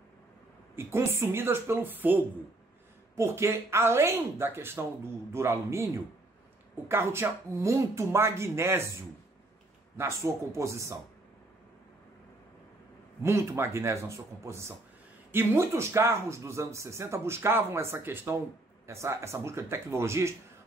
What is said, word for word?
e consumidas pelo fogo. Porque além da questão do duralumínio, o carro tinha muito magnésio na sua composição. Muito magnésio na sua composição. E muitos carros dos anos sessenta buscavam essa questão, essa, essa busca de tecnologias